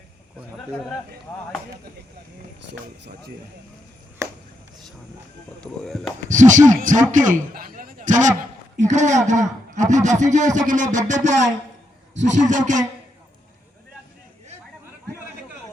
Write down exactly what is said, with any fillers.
सुशील छापके चला इकडे या जरा आपली जास्तीची व्यवस्था केली. बड्डे आहे सुशील छापके.